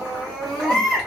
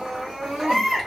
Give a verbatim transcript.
(no speech)